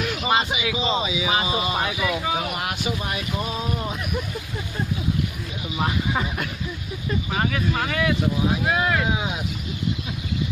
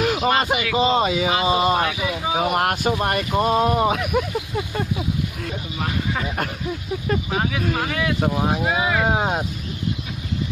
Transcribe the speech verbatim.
Mas Eko, iya. Masuk Pak Eko. Masuk Pak Eko. Semangat, semangat, semangat.